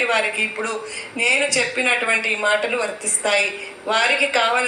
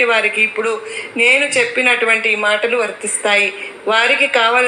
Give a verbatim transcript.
వారికి ఇప్పుడు నేను చెప్పినటువంటి మాటలు వర్తిస్తాయి. వారికి కావాల్సిన